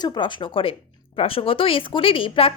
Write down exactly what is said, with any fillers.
প্রশ্ন করেন। প্রসঙ্গত, এই স্কুলেরই